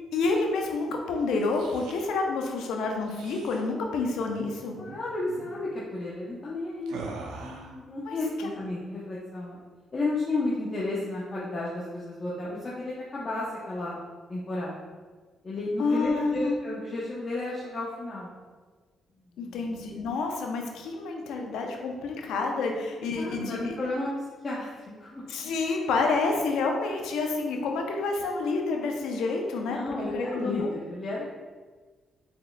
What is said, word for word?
E ele mesmo nunca ponderou por que será que meus funcionários não ficam? Ele nunca pensou nisso? Claro, ele sabe que é por ele, ele não tá nem aí. Ah. Não não tem Mas esse que a pensamento, reflexão. Ele não tinha muito interesse na qualidade das coisas do hotel, ele só queria que acabasse aquela temporada. Ele no primeiro dia, Ah. o objetivo dele era chegar ao final. Entendi. Nossa, mas que mentalidade complicada e e Exato, era um de problema psiquiátrico. sim, parece realmente. E assim, como é que ele vai ser um líder desse jeito, né, Não, porque ele era querendo um ou não líder, ele era